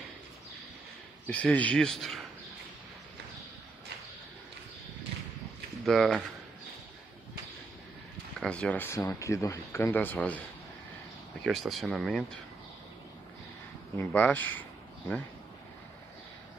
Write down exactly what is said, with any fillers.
esse registro da casa de oração aqui do Recanto das Rosas. Aqui é o estacionamento embaixo, né?